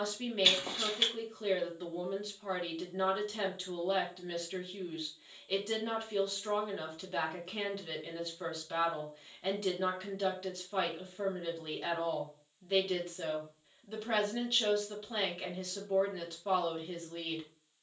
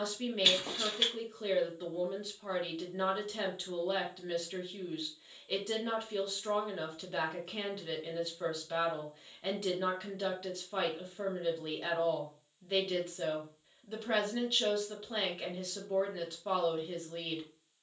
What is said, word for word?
must be made perfectly clear that the Woman's Party did not attempt to elect Mister Hughes. It did not feel strong enough to back a candidate in its first battle, and did not conduct its fight affirmatively at all. They did so. The President chose the plank and his subordinates followed his lead.